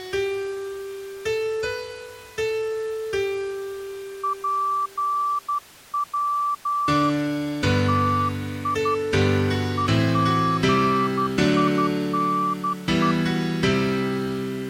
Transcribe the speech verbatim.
(no speech)